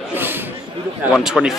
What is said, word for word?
one twenty-five.